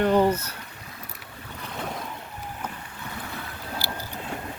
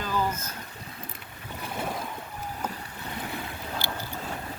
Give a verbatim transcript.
Bills.